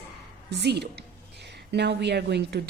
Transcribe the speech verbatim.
zero. Now we are going to